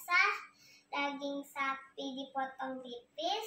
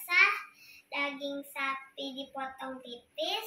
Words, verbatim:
basah, daging sapi dipotong tipis,